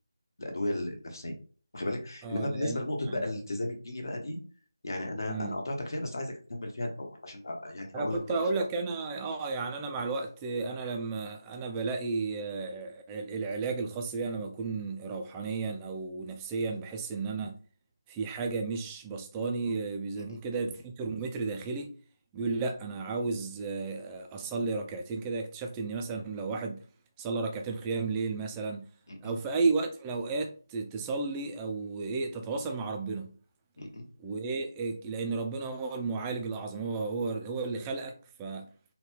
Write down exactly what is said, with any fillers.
الأدوية ال النفسية، واخد بالك؟ آه، إنما بالنسبة لإن لنقطة بقى آه. الالتزام الديني بقى دي، يعني أنا أنا إمم. قاطعتك فيها بس عايزك تكمّل فيها الأول عشان أبقى يعني انا أقول لك كنت اقول لك انا اه يعني انا مع الوقت انا لما انا بلاقي آه، العلاج الخاص بي، أنا لما اكون روحانيا او نفسيا بحس ان انا في حاجه مش بسطاني، آه، زي ما إمم، يكون كده في ترمومتر داخلي بيقول لا انا عاوز آه، اصلي ركعتين كده. اكتشفت ان مثلا لو واحد صلى ركعتين قيام ليل مثلا، إمم، او في اي وقت من الاوقات تصلي او ايه تتواصل مع ربنا، إمم، إمم، وايه إيه، لان ربنا هو المعالج الاعظم، هو هو هو اللي خلقك.